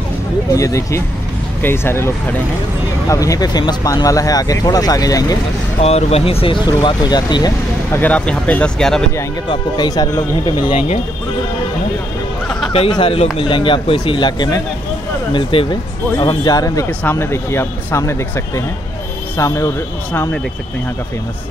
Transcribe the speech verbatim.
ये देखिए कई सारे लोग खड़े हैं। अब यहीं पे फेमस पान वाला है, आगे थोड़ा सा आगे जाएंगे और वहीं से शुरुआत हो जाती है। अगर आप यहाँ पे दस ग्यारह बजे आएंगे तो आपको कई सारे लोग यहीं पे मिल जाएंगे, कई सारे लोग मिल जाएंगे आपको इसी इलाके में मिलते हुए। अब हम जा रहे हैं, देखिए सामने देखिए, आप सामने देख सकते हैं, सामने और सामने देख सकते हैं यहाँ का फेमस